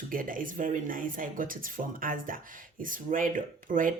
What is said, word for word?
together. It's very nice. I got it from Asda. It's red red